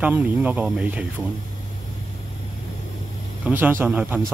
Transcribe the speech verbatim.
今年嗰個尾期款，咁相信佢噴